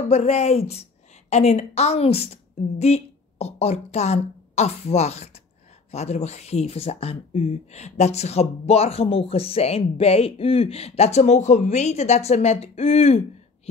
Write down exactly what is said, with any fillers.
bereid en in angst die orkaan afwacht. Vader, we geven ze aan u. Dat ze geborgen mogen zijn bij u. Dat ze mogen weten dat ze met u